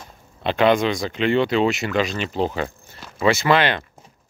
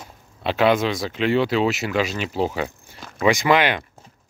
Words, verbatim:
Оказывается, клюет и очень даже неплохо. Восьмая.